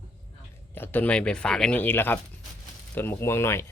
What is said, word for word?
เอาต้นไม้ไปฝากอันนี้อีกแล้วครับต้นมะม่วงหน่อย